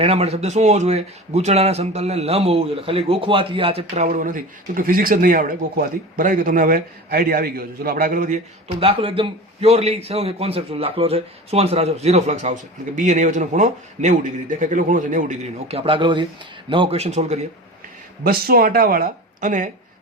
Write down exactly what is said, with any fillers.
એના માટે શબ્દ શું હોવો જોઈએ? ગૂંચળાના સમતલને લંબ હોવું જોઈએ. ખાલી ગોખવાથી આ ચેપ્ટર આવડવું નથી, કેમકે ફિઝિક્સ જ નહીં આવડે ગોખવાથી. બરાબર, તો તમને હવે આઈડિયા આવી ગયો છે. ચલો આપણે આગળ વધીએ. તો દાખલો એકદમ પ્યોરલી શું છે? કોન્સેપ્ટ દાખલો છે. શું આન્સર આવશે? ઝીરો ફ્લક્સ આવશે. એટલે કે બી અને એ વચ્ચેનો ખૂણો નેવું ડિગ્રી. દેખાય કેટલો ખૂણો છે? નેવું ડિગ્રીનો. ઓકે, આપણે આગળ વધીએ. નવો ક્વેશ્ચન સોલ્વ કરીએ. બસો આંટાવાળા અને